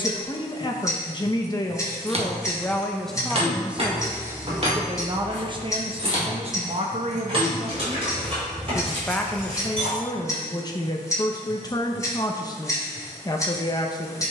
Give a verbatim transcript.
supreme effort Jimmie Dale strove to rally his tribe in the city. Did they not understand the supposed mockery of his country? He was back in the same room which he had first returned to consciousness after the accident.